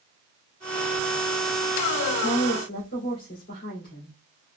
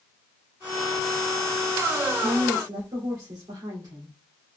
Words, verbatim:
Marius left the horses behind him.